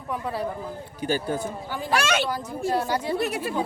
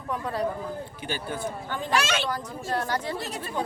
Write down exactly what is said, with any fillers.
পম্পা রায় বর্মন। কি দায়িত্ব আছে? আমি নাজিয়া